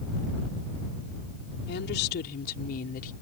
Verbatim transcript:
I understood him to mean that he